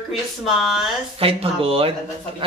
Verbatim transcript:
Christmas. Kahit pagod.